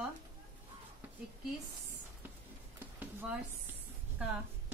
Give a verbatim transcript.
इक्कीस वर्ष का